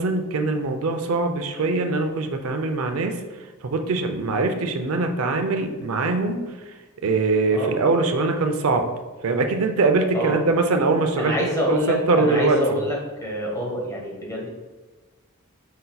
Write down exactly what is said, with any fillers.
كان الموضوع صعب شوية إن أنا مكنتش باتعامل مع ناس، فكنتش معرفتش إن أنا أتعامل معاهم. آه، في اه الأول الشغلانة كان صعب، فاهم؟ أكيد أنت قابلت الكلام ده اه مثلا أول ما انا اشتغلت في عايز الكول اقول لك سنتر انا عايز ودلوقتي. اقول لك اه آه، يعني بجد